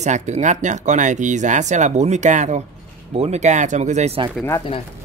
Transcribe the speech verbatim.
Sạc tự ngắt nhá. Con này thì giá sẽ là bốn mươi k thôi. bốn mươi k cho một cái dây sạc tự ngắt như này.